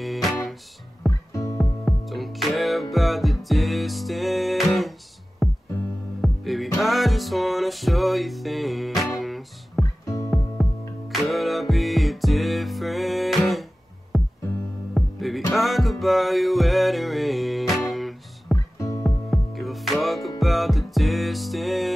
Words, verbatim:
Don't care about the distance. Baby, I just wanna show you things. Could I be different? Baby, I could buy you wedding rings. Give a fuck about the distance.